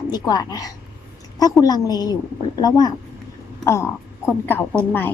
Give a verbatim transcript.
ดีกว่านะถ้าคุณลังเลอยู่ระหว่างเอ่อคนเก่าคนใหม่